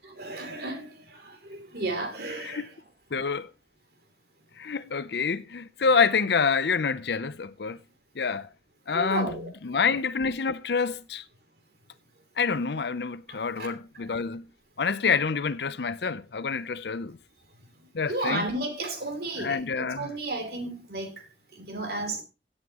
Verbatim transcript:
Yeah. So okay, so I think uh, you're not jealous, of course. Yeah. Um, No. my definition of trust, I don't know. I've never thought about because honestly, I don't even trust myself. How can I trust others? That's the Yeah, I mean, thing. like it's only And it's uh, only I think like you know as